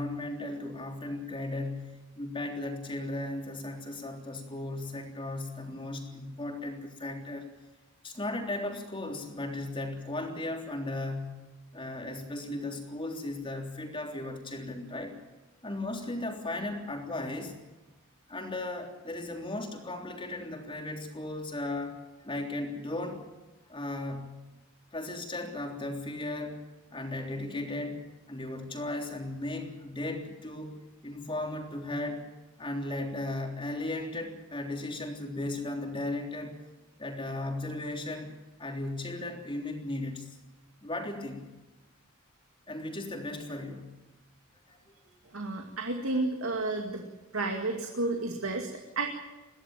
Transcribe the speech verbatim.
environmental to often guided impact that children, the success of the school sectors, the most important factor. It's not a type of schools, but it's that quality of and uh, uh, especially the schools is the fit of your children, right? And mostly the final advice and uh, there is a most complicated in the private schools uh, like and don't uh, persistent of the fear and uh, dedicated and your choice and make date to informed to head and let uh, alienated uh, decisions based on the director that uh, observation and your children unique needs. What do you think and which is the best for you? Uh, I think uh, the private school is best. I